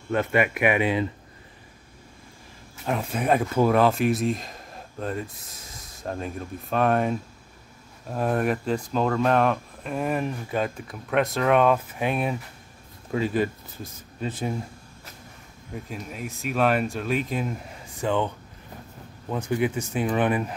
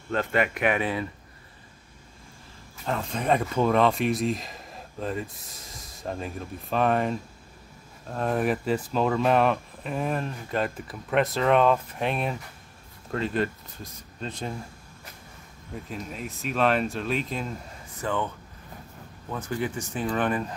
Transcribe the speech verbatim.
Left that cat in. I don't think I could pull it off easy, but it's, I think it'll be fine. I uh, got this motor mount and got the compressor off, hanging. Pretty good suspension. Freaking A C lines are leaking, so once we get this thing running,